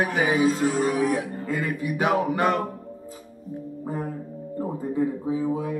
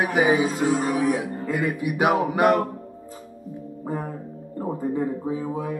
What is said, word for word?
Things to yeah. And if you don't know, man, you know what they did at Greenway?